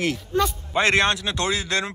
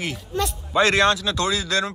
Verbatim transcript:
मस्त भाई रियांश ने थोड़ी देर में